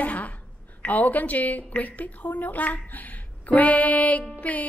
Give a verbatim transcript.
嚇。好，跟住 great big whole note 啦 ，great big。